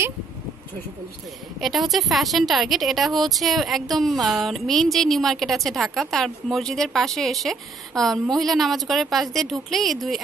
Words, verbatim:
এটা হচ্ছে fashion target, এটা হচ্ছে একদম মেইন যে নিউ মার্কেট আছে ঢাকা তার মসজিদের পাশে এসে মহিলা নামাজ ঘরের পাশ দিয়ে ঢুকলেই দুই